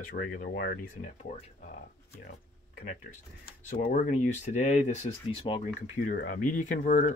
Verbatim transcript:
Just regular wired Ethernet port, uh, you know, connectors. So what we're going to use today, this is the Small Green Computer uh, media converter.